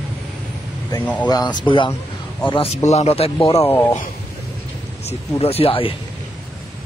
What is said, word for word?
Tengok orang seberang. Orang sebelah dah tebo dah. Sipu dah siap eh.